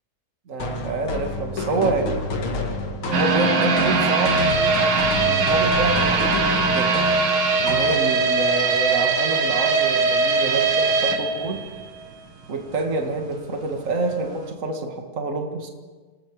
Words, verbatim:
ده مش عارف، بس هو هو باين ده تيم صعب، وطالب يعني كتير جدا اللي هو ال- يلعبها له بالعرض لامين يامال كده وحطها جول. والتانية اللي هي الانفراد اللي في آخر الماتش خالص اللي حطها لوبوس،